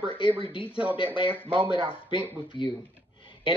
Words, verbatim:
Every detail of that last moment I spent with you.